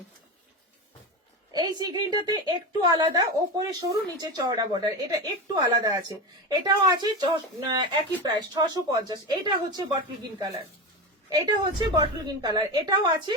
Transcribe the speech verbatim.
এই সি গ্রিনটাতে একটু আলাদা, ওপরে সরু নিচে চওড়া বর্ডার, এটা একটু আলাদা আছে। এটাও আছে একই প্রাইস ছশো পঞ্চাশ। এটা হচ্ছে বটল গ্রিন কালার, এটা হচ্ছে বটল গ্রিন কালার, এটাও আছে